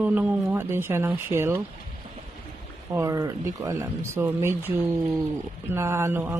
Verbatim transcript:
So, nangunguha din siya ng shell or di ko alam. So, medyo na ano ang